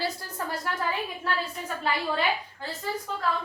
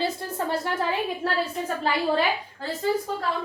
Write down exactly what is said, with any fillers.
resistance समझना चाह रहे हैं कितना रेजिस्टेंस अप्लाई हो रहा है, रेजिस्टेंस को काउंट